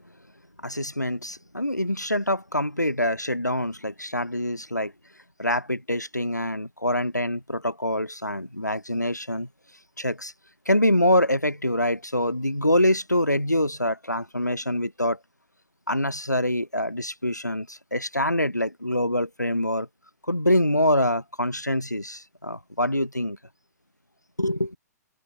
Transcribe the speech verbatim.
assessments. I mean, instead of complete uh, shutdowns, like strategies like rapid testing and quarantine protocols and vaccination checks can be more effective, right? So the goal is to reduce uh, transformation without unnecessary uh, distributions. A standard like global framework could bring more uh, constancies. Uh, what do you think?